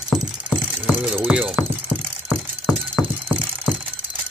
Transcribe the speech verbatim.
Look at the wheel.